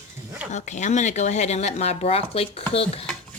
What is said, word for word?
Okay, I'm going to go ahead and let my broccoli cook